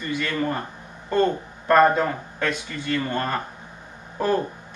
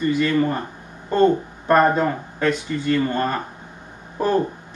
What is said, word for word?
Excusez-moi. Oh, pardon, excusez-moi. Oh,